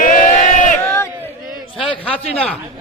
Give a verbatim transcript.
Sheikh Hasina